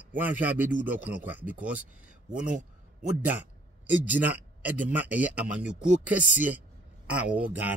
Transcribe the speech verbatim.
one shall be do dokunokwa because wono woda ejina edema eye amanyuko kese a wo Ghana